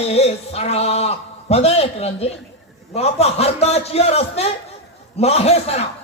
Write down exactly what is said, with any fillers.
सरा पता है क्रांति वहां पर हरदाचिया रस्ते माहेसरा